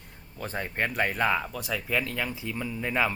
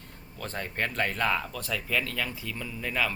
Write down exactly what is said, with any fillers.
บ่ใส่แผนไหลล่าบ่ใส่แผนอีหยังที่มันในน้ำ